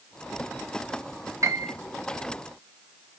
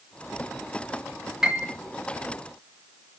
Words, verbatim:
(no speech)